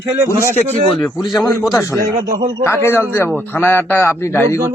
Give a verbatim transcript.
পুলিশকে কি বলবে? পুলিশ আমাদের কথা শোনে। কাকে জানতে যাবো? থানায় একটা আপনি ডায়েরি